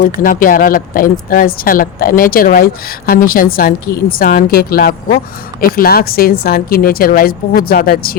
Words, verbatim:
इतना प्यारा लगता है, इतना अच्छा लगता है। नेचर वाइज हमेशा इंसान की इंसान के अखलाक को अखलाक से इंसान की नेचर वाइज बहुत ज़्यादा अच्छी